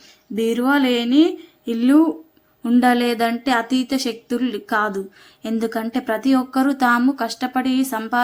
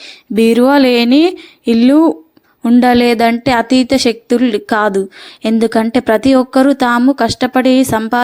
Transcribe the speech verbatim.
బీరువా లేని ఇల్లు ఉండలేదంటే అతీత శక్తులు కాదు. ఎందుకంటే ప్రతి ఒక్కరూ తాము కష్టపడి సంపా